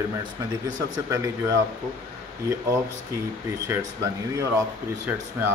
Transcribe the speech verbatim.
measurements में देखिए, सबसे पहले जो है आपको ये ऑप्स की प्रीसेट्स बनी हुई और ऑप्स प्रीसेट्स में